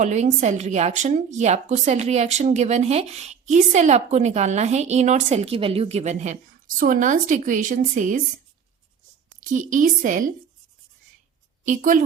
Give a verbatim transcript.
Following cell reaction, ये आपको cell reaction given है, ई सेल आपको निकालना है, ई नॉट सेल की वैल्यू गिवन है। सो नर्स्ट इक्वेशन सेज कि ई सेल इक्वल